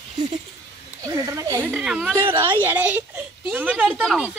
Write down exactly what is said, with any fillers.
തീ